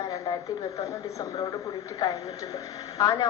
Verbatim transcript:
രണ്ടായിരത്തി ഇരുപത്തി ഒന്ന് ഡിസംബറോട് കൂടിയിട്ട് കഴിഞ്ഞിട്ടുണ്ട്. ആ